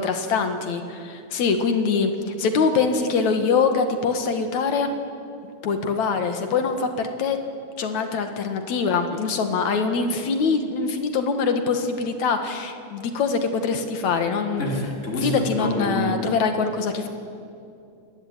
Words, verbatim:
contrastanti. Sì, quindi se tu pensi che lo yoga ti possa aiutare, puoi provare. Se poi non fa per te, c'è un'altra alternativa. Insomma, hai un infinito, infinito numero di possibilità di cose che potresti fare. Non, fidati, non troverai qualcosa che